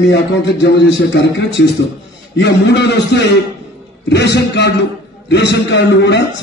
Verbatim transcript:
మీ account జమ చేసే కార్యక్రమం చేస్తాం. ఇక మూడోది వస్తే రేషన్ కార్డులు రేషన్ కార్డులు కూడా